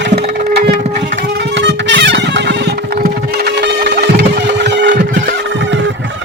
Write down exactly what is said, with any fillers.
(no speech)